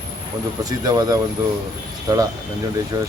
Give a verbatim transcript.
ಒಂದು ಪ್ರಸಿದ್ಧವಾದ ಒಂದು ಸ್ಥಳ ನಂಜುಂಡೇಶ್ವರ